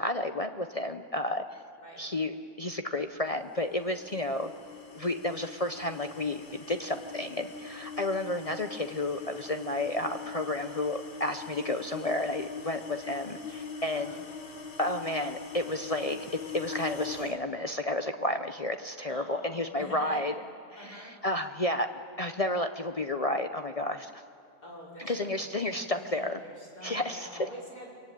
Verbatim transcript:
Had I went with him, uh, Right. he he's a great friend, but it was, you know, we that was the first time, like, we did something, and I remember another kid who uh, was in my, uh, program who asked me to go somewhere, and I went with him, and, oh man, it was like it it was kind of a swing and a miss, like, I was like, "Why am I here? This is terrible," and he was my ride. Uh-huh. Uh, yeah, I would never let people be your ride, oh my gosh. Oh, that's 'Cause then you're s then you're stuck there. You're stuck. Yes.